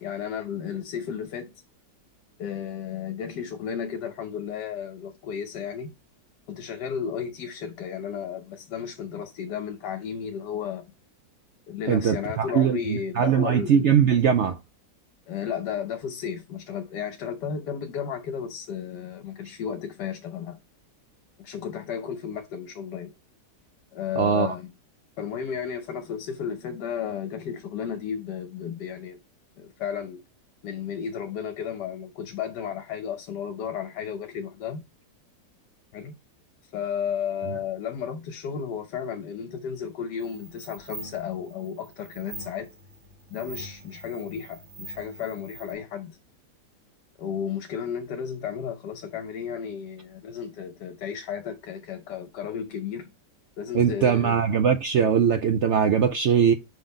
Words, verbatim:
يعني انا ال- الصيف اللي فات آه، جات لي شغلانه كده الحمد لله، كانت كويسه يعني. كنت شغال اي تي في شركه، يعني انا بس ده مش من دراستي، ده من تعليمي اللي هو انت لينكس. يعني انا طول بتتعلم عمري بتتعلم اي تي باخد. جنب الجامعه؟ آه، لا، ده ده في الصيف ما اشتغلت، يعني اشتغلتها جنب الجامعه كده، بس آه، ما كانش في وقت كفايه اشتغلها عشان كنت محتاج اكون في المكتب مش اونلاين. اه. آه، فالمهم يعني، فانا في الصيف اللي فات ده جات لي الشغلانه دي ب... ب... ب- يعني فعلا من من ايد ربنا كده. ما, ما كنتش بقدم على حاجه اصلا ولا بدور على حاجه، وجات لي لوحدها. حلو. فلما رحت الشغل، هو فعلا ان انت تنزل كل يوم من تسعة ل خمسة او او اكتر كمان ساعات، ده مش مش حاجه مريحه، مش حاجه فعلا مريحه لاي حد. ومشكلة إن أنت لازم تعملها، خلاص هتعمل إيه يعني؟ لازم ت- ت- تعيش حياتك ك- ك- ك- كراجل كبير. لازم ت... انت ما عجبكش، اقول لك انت ما عجبكش ايه؟